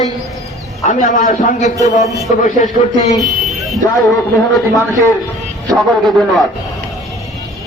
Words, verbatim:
আমি আমার সংক্ষিপ্ত বক্তব্য শেষ করছি। যাই হোক, মেহনতি মানুষের সকলকে ধন্যবাদ।